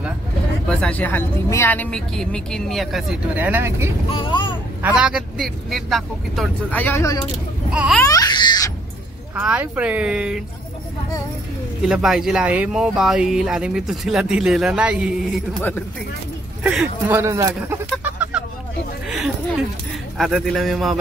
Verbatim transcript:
बस अशी हलती. मी आणि मिकी मिकी मी एका सीटवर आहे ना मिकी. अगं अगं नीट दाखव की तोंड. अयो अयो अयो. Hi friend. तिला पाहिजे आहे मोबाईल आणि मी तू तिला दिलेला नाही म्हणून ती म्हणून आता तिला मी मोबाईल